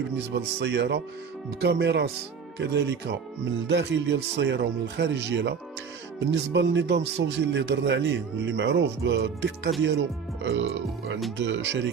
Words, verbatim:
بالنسبه للسياره بكاميرات كذلك من الداخل ديال السياره ومن الخارج ديالها. بالنسبه للنظام الصوتي اللي هضرنا عليه واللي معروف بالدقه ديالو عند شركه